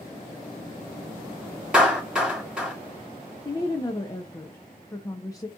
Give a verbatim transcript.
He made another effort for conversation.